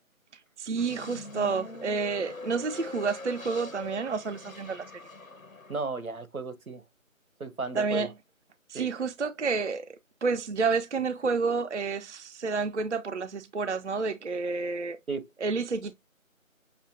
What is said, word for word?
Sí, justo. Eh, no sé si jugaste el juego también o solo estás viendo la serie. No, ya, el juego sí. Soy fan del También, juego. sí, Sí. justo que, pues ya ves que en el juego es, se dan cuenta por las esporas, ¿no? De que Sí. Ellie se quita